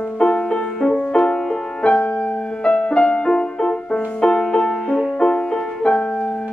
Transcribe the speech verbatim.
(no speech)